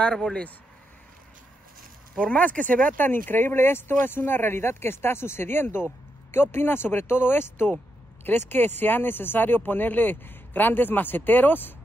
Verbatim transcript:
árboles. Por más que se vea tan increíble, esto es una realidad que está sucediendo. ¿Qué opinas sobre todo esto? ¿Crees que sea necesario ponerle grandes maceteros?